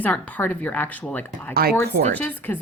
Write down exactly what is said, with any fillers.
aren't part of your actual like I-cord, I-cord. stitches because